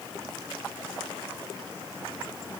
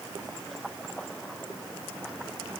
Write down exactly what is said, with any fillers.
(no speech)